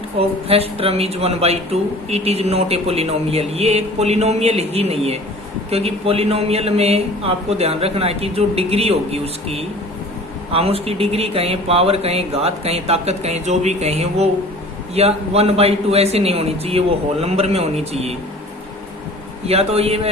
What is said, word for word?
of first term is one by to, it is not a polynomial। ये एक polynomial ही नहीं है, क्योंकि पोलिनोमियल में आपको ध्यान रखना है कि जो डिग्री होगी उसकी, हम उसकी डिग्री कहें, पावर कहें, घात कहें, ताकत कहें, जो भी कहें, वो या वन बाई टू ऐसे नहीं होनी चाहिए, वो होल नंबर में होनी चाहिए। या तो ये